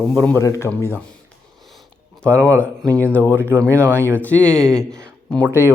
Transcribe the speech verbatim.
ரொம்ப ரொம்ப ரேட் கம்மி தான். பரவாயில்ல, நீங்கள் இந்த ஒரு கிலோ மீனை வாங்கி வச்சு முட்டையை